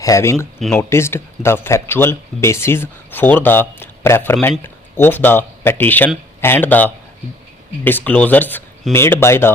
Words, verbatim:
Having noticed the factual basis for the preferment of the petition and the disclosures made by the